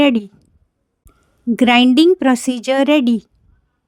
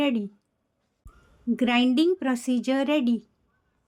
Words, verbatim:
ready. Grinding procedure ready.